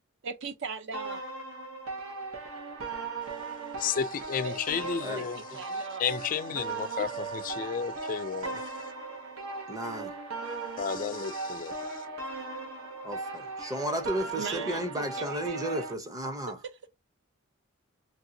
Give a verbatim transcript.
Repítalo. سپی ام کی دیگه. ام کی میدونی مخففه چیه؟ اوکی باره. نه بعدا میتونه. آفرین. شماره تو بفرست سپی، همین بک چنل اینجا بفرست احمق.